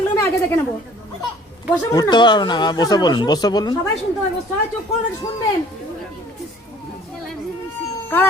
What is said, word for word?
আমি আগে দেখে নেব। বসে বলুন। উঠতে পারো না, বসে বলুন, বসে বলুন। সবাই শুনতে পারবে, সবাই চুপ করে শুনবেন।